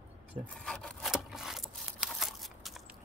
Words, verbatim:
자.